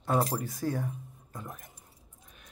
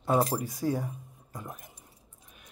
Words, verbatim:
a la polizia. Allora,